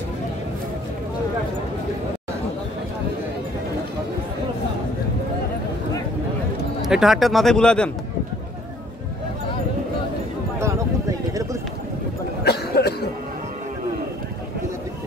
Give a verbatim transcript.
একটু হাতটা মাথায় বুলা দেন।